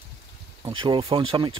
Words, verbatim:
I'm sure I'll find something to